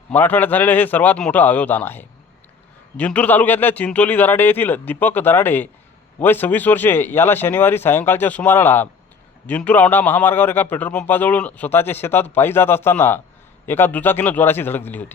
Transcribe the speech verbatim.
मराठवाड्यात झालेले हे सर्वात मोठं अवयवदान आहे। जिंतूर तालुक्यातल्या चिंचोली दराडे येथील दीपक दराडे वय सव्वीस वर्षे याला शनिवारी सायंकाळच्या सुमाराला जिंतूर औंढा महामार्गावर एका पेट्रोल पंपाजवळून स्वतःच्या शेतात पायी जात असताना एका दुचाकीनं जोराची धडक दिली होती।